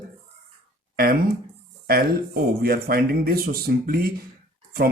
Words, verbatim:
M L O. We are finding this, so simply from